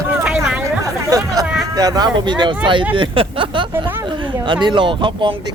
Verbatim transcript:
มีใส่หลายแล้วใส่มาอย่าน้ำมันมีแนวใส่ดิอันนี้หล่อข้าวกอง